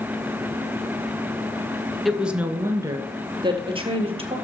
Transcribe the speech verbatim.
It was no wonder that, trying to talk